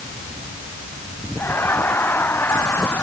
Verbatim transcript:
(no speech)